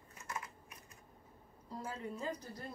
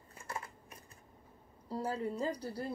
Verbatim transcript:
On a le neuf de denier.